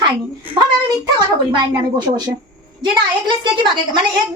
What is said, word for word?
খাইনি ভাবে আমি মিথ্যা কথা বলি মায়ের নামে বসে বসে যে না এক গ্লাস কে কি মাকে মানে এক